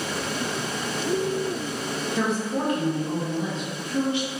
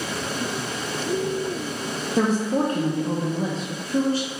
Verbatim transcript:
There was a forking of the older list. First,